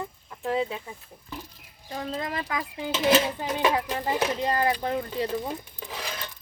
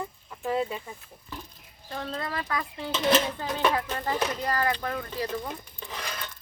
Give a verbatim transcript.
আপনাদের দেখাচ্ছে। তো বন্ধুরা আমার পাঁচ মিনিট হয়ে গেছে, আমি ঢাকনাটা সরিয়ে আর একবার উল্টিয়ে দেবো।